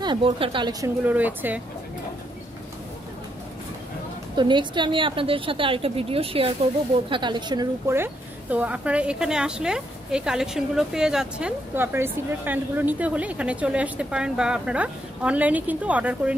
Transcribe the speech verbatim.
হ্যাঁ বোরখার কালেকশনগুলো রয়েছে। তো নেক্সট আমি আপনাদের সাথে আরেকটা ভিডিও শেয়ার করব বোরখা কালেকশনের উপরে। তো আপনারা এখানে আসলে এই কালেকশনগুলো পেয়ে যাচ্ছেন। তো আপনারা এই সিলেট প্যান্টগুলো নিতে হলে এখানে চলে আসতে পারেন বা আপনারা অনলাইনে কিন্তু অর্ডার করে